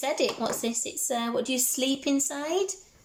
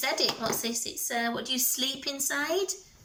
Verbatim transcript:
Said it. What's this? It's uh, what do you sleep inside?